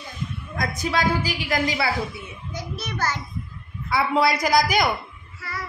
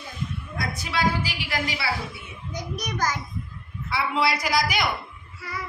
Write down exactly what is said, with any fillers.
अच्छी बात होती है कि गंदी बात होती है? गंदी बात। आप मोबाइल चलाते हो? हाँ।